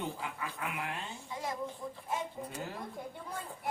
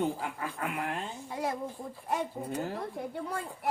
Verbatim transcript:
Am am amai. Alah, aku aku aku saya cuma